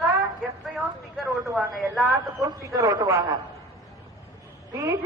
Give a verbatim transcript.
எப்பயும் ஸ்டிக்கர் ஓட்டுவாங்க, எல்லாத்துக்கும் ஸ்டிக்கர் ஓட்டுவாங்க.